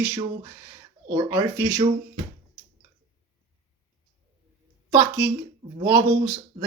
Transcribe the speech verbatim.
Official or official fucking wobbles